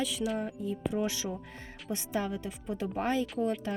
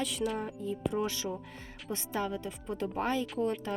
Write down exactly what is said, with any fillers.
і прошу поставити вподобайку та